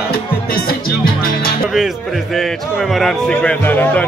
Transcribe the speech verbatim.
Uma vez, presidente, comemorando cinquenta anos.